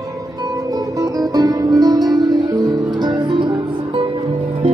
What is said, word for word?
(no speech)